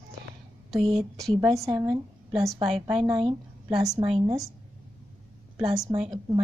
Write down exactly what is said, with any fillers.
तो ये three by seven plus five by nine plus minus plus minus